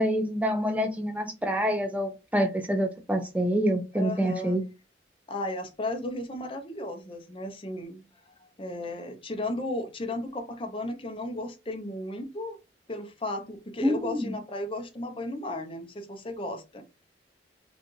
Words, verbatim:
ir dar uma olhadinha nas praias ou vai fazer outro passeio que eu não tenha Aham. feito. Ai, as praias do Rio são maravilhosas, né? Assim, é, tirando, tirando Copacabana, que eu não gostei muito, pelo fato, porque eu gosto de ir na Hum, praia, eu gosto de tomar banho no mar, né? Não sei se você gosta.